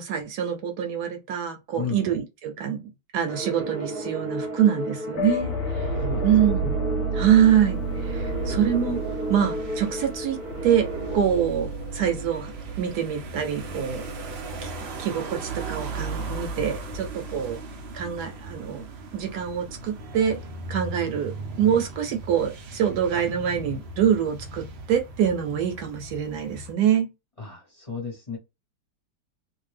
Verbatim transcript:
最初の冒頭に言われた、こう、衣うん。類っていうか、あの、仕事に必要な服なんですよね。うん。はい。それも、まあ、直接行って、こう、サイズを見てみたり、こう、き着心地とかをかん見て、ちょっとこう、考えあの、時間を作って考える、もう少しこう、衝動買いの前にルールを作ってっていうのもいいかもしれないですね。あ、そうですね。